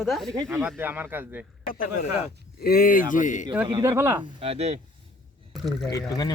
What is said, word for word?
আবার দে আমার কাছে দে এই যে এবার কি দিদার ফলা দে একটুখানি